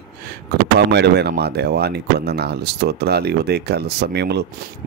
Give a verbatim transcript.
కృపామయుడమైన మా దేవా నీకు వందనాలు స్తోత్రాలు. ఈ ఉదయకాల సమయంలో